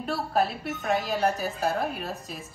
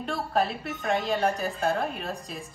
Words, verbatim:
రెండు కలిపి ఫ్రై ఎలా చేస్తారో ఈరోజు చేసి